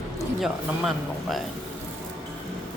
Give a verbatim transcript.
เหยาะน้ำมันลงไป